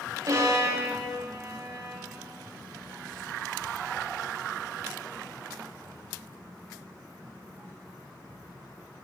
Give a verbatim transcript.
(no speech)